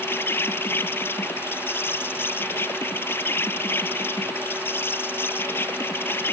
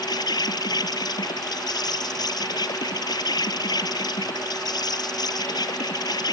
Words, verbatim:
(no speech)